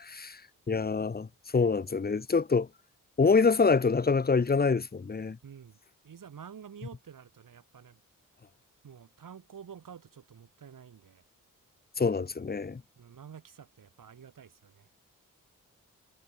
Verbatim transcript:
いやー、そうなんですよね。ちょっと思い出さないとなかなかいかないですもんね。うん。いざ漫画見ようってなるとね、やっぱね、もう単行本買うとちょっともったいないんで、そうなんですよね。うん、漫画喫茶ってやっぱありがたいですよね。